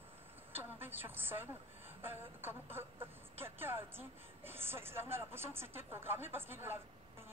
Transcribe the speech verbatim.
tomber sur scène, euh, comme euh, quelqu'un a dit, on a l'impression que c'était programmé parce qu'il